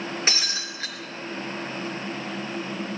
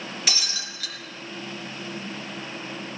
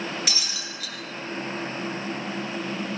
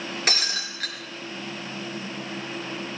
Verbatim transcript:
(no speech)